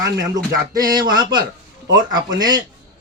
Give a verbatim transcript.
में हम लोग जाते हैं वहाँ पर और अपने